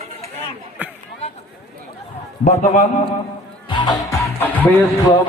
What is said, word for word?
বর্তমান